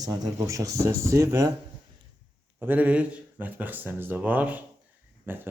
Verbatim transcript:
Sanitar qovşaq hissəsi və belə bir mətbəx hissəmiz də var. Mətbəx